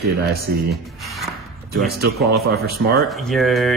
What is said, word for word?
Did I see? Do I still qualify for SMART? You're